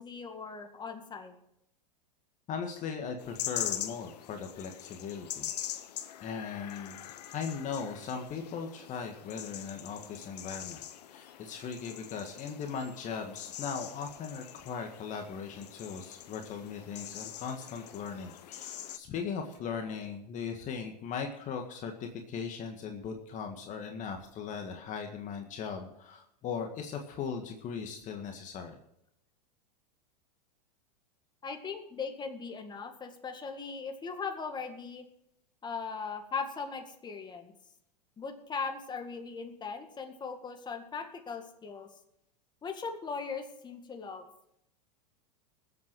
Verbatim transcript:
or on-site? Honestly, I'd prefer remote for the flexibility. And I know some people thrive better in an office environment. It's tricky because in demand jobs now often require collaboration tools, virtual meetings, and constant learning. Speaking of learning, do you think micro certifications and boot camps are enough to land a high demand job, or is a full degree still necessary? I think they can be enough, especially if you have already uh, have some experience. Boot camps are really intense and focus on practical skills, which employers seem to love.